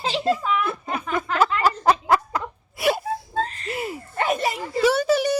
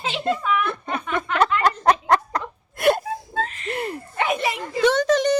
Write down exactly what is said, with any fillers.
Tultuli